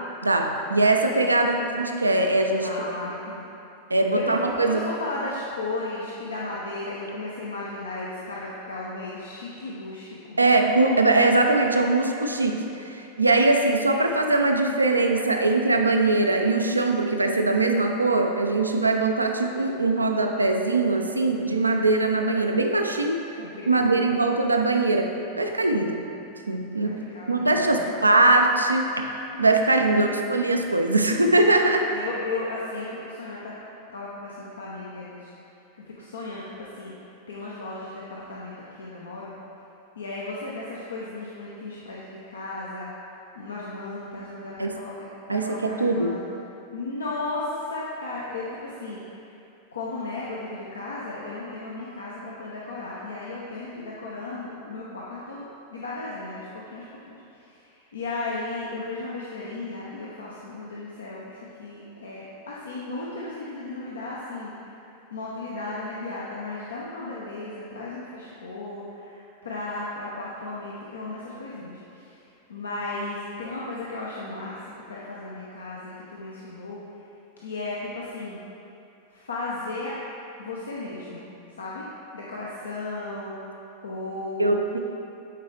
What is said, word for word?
Dá. E é essa pegada que a gente quer, e a gente tem Tá. é Ou então muita quando você for coisa falar das cores, que da madeira, eu comecei a imaginar esse cara vai ficar meio chique e rústico. É, um é exatamente, é um rústico chique. E aí, assim, só pra fazer uma diferença entre a banheira e o chão, que vai ser da mesma cor, a gente vai botar tipo um rodapézinho, assim, de madeira na banheira, bem baixinho, Ok. madeira em volta da banheira. Vai ficar lindo. Vai ficar Modéstia à bonito. parte, vai ficar lindo, eu escolhi as coisas. Eu eu, assim, eu fico sonhando, estava conversando com a amiga, a gente eu fico sonhando, assim, tem umas lojas de departamento aqui onde eu moro, e aí você vê essas coisinhas bonitinhas perto de casa, umas mantas, um Aí você negócio aí você quer tudo. Nossa, cara, eu tipo assim, como, né, eu vivo em casa, eu não tenho a minha casa para poder decorar. E aí eu tenho que ir decorando o meu quarto devagarzinho, aos pouquinhos, aos pouquinhos. E aí eu vejo uma besteirinha e eu falo assim, meu Deus do céu, isso aqui é assim, muito no sentido de não me dar assim uma utilidade imediata, mas dá uma beleza, traz um frescor para para quarto realmente, eu amo essas coisinhas. Mas tem uma coisa que eu acho massa, que eu quero fazer na minha casa, que tu mencionou, que é tipo assim, fazer você mesmo, sabe? Decoração ou Eu